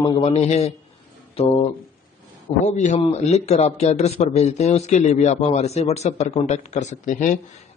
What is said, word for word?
मंगवाने हैं तो वो भी हम लिख कर आपके एड्रेस पर भेजते हैं, उसके लिए भी आप हमारे से व्हाट्सएप पर कांटेक्ट कर सकते हैं।